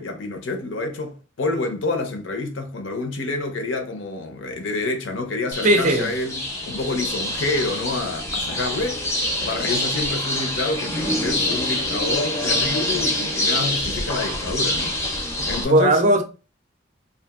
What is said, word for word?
Y a Pinochet lo ha hecho polvo en todas las entrevistas cuando algún chileno quería como de derecha, ¿no? Quería acercarse sí, sí. a él, un poco lisonjero, ¿no? A, a sacarle. Para ellos siempre fue muy claro que Pinochet fue un dictador terrible y que nada justifica la dictadura, ¿no? Entonces, por algo,